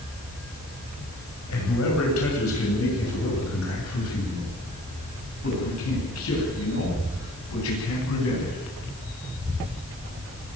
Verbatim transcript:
And whoever it touches can make his will come back fulfilled. Look, we can't kill it, you know, but you can prevent it.